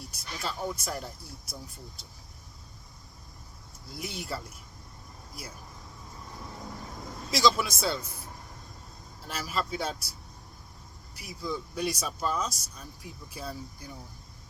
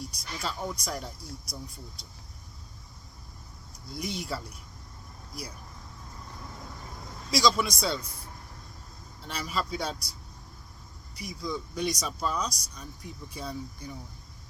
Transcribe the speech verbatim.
eat, like an outsider eat some food too. Legally. Yeah. Big up on yourself. And I'm happy that people, Belisa pass and people can, you know,